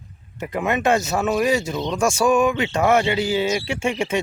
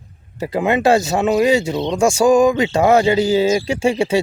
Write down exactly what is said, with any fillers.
ਤੇ ਕਮੈਂਟਾਂ 'ਚ ਸਾਨੂੰ ਇਹ ਜ਼ਰੂਰ ਦੱਸੋ ਵੀ ਢਾਹ ਜਿਹੜੀ ਏ ਕਿੱਥੇ ਕਿੱਥੇ